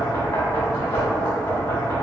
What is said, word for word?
(no speech)